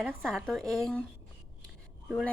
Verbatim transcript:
รักษาตัวเองดูแล